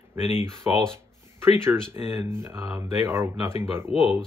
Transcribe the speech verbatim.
many false preachers, and um, they are nothing but wolves.